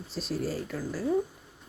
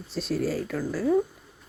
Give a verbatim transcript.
ശരിയായിട്ടുണ്ട്.